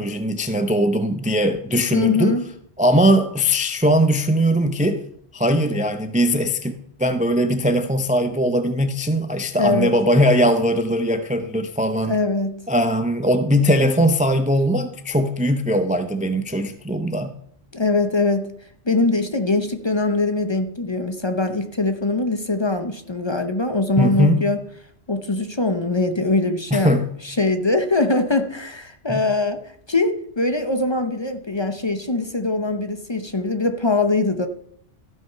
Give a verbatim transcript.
teknolojinin içine doğdum diye Hı düşünürdüm. hı. Ama şu an düşünüyorum ki hayır, yani biz eskiden böyle bir telefon sahibi olabilmek için işte anne Evet. babaya yalvarılır, yakarılır falan. Evet. Em, o bir telefon sahibi olmak çok büyük bir olaydı benim çocukluğumda. Evet, evet. Benim de işte gençlik dönemlerime denk geliyor. Mesela ben ilk telefonumu lisede almıştım galiba. O Hı zaman hı. Nokia otuz üç on mu neydi, öyle bir şey şeydi. Eee, ki böyle o zaman bile, yani şey için, lisede olan birisi için bile bir de pahalıydı da